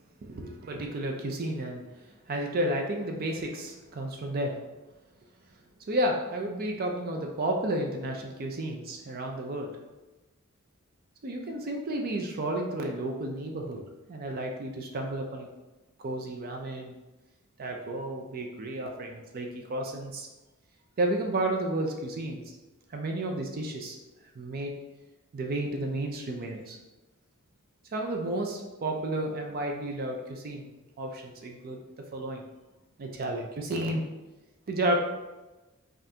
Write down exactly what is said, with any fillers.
particular cuisine, and as it were, I think the basics comes from there. So yeah, I would be talking about the popular international cuisines around the world. So you can simply be strolling through a local neighborhood and are likely to stumble upon a cozy ramen, taco, bakery offering flaky croissants. They have become part of the world's cuisines, and many of these dishes have made the way to the mainstream menus. Some of the most popular and widely loved cuisine options include the following: Italian cuisine, the Jap-